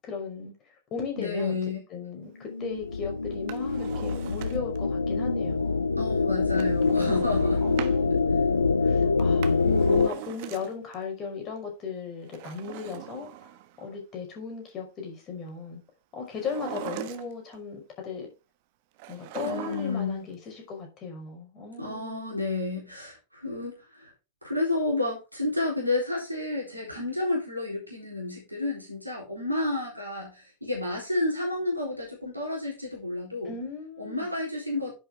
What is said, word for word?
그런 봄이 되면 네. 어쨌든 그때의 기억들이 막 이렇게 몰려올 것 같긴 하네요. 어 맞아요. 아 봄 뭔가 봄, 여름, 가을, 겨울 이런 것들을 맞물려서 어릴 때 좋은 기억들이 있으면 어 계절마다 너무 참 다들 뭔가 떠올릴 만한 음. 게 있으실 것 같아요. 어. 아 네. 그 그래서 막 진짜 근데 사실 제 감정을 불러일으키는 음식들은 진짜 엄마가 이게 맛은 사 먹는 것보다 쪼끔 떨어질지도 몰라도 음. 엄마가 해 주신 것